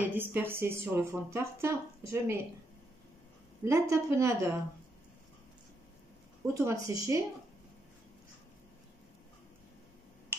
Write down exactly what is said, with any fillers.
disperser sur le fond de tarte, je mets la tapenade aux tomates séchées.